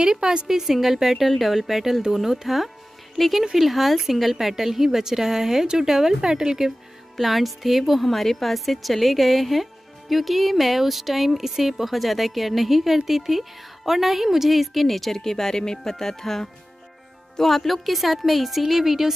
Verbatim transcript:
मेरे पास भी single petal double petal दोनों था, लेकिन फ़िलहाल सिंगल पेटल ही बच रहा है। जो डबल पेटल के प्लांट्स थे वो हमारे पास से चले गए हैं, क्योंकि मैं उस टाइम इसे बहुत ज़्यादा केयर नहीं करती थी और ना ही मुझे इसके नेचर के बारे में पता था। तो आप लोग के साथ मैं इसीलिए वीडियो